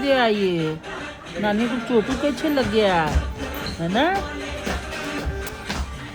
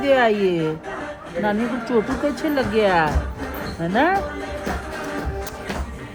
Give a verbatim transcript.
ये नानी को चोटू कैसे लग गया है ना।